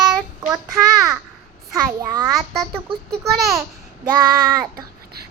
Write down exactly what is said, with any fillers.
কথা ছায়া তো কুস্তি করে গা